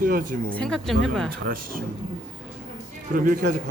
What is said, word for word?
써야지 뭐. 생각 좀 해봐. 잘하시죠. 그럼 이렇게 하지.